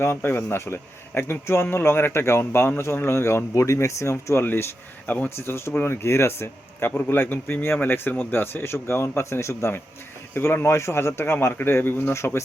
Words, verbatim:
Gown পাইবেন না আসলে। একদম চুয়ান্ন লংয়ের একটা গাউন, বাউন্ন চুয়ান্ন লংয়ের গাউন, বডি ম্যাক্সিমাম চুয়াল্লিশ এবং হচ্ছে যথেষ্ট পরিমাণে ঘের আছে, কাপড়গুলো একদম প্রিমিয়াম এলেক্সের মধ্যে আছে। এসব গাউন পাচ্ছেন এসব দামে। এগুলো নয়শো হাজার টাকা মার্কেটে বিভিন্ন শপে